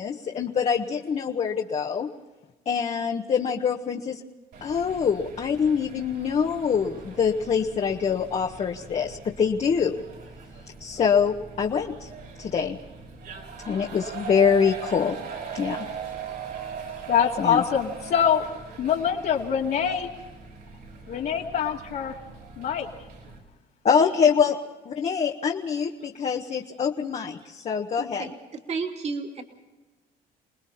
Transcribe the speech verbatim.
and but I didn't know where to go. And then my girlfriend says, oh, I didn't even know the place that I go offers this, but they do. So I went today, and it was very cool. Yeah. That's yeah. awesome. So Melinda, Renee, Renee found her mic. Okay, well, Renee, unmute because it's open mic. So go ahead. Thank you.